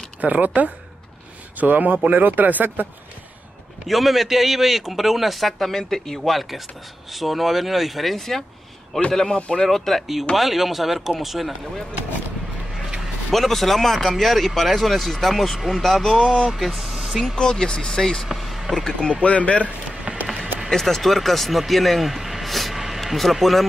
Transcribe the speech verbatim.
Está rota. So, vamos a poner otra exacta. Yo me metí a eBay y compré una exactamente igual que estas. So, no va a haber ni una diferencia. Ahorita le vamos a poner otra igual y vamos a ver cómo suena. Le voy a... Bueno, pues se la vamos a cambiar y para eso necesitamos un dado que es cinco dieciséis. Porque como pueden ver, estas tuercas no tienen... No se la ponemos